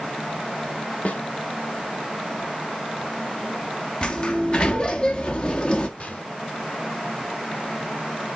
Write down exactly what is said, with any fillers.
(no speech)